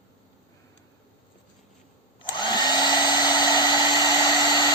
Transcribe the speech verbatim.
(no speech)